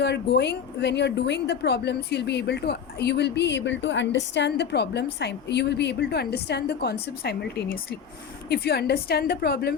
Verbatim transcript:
are going, when you're doing the problems, you'll be able to, you will be able to understand the problem, you will be able to understand the concept simultaneously. If you understand the problem,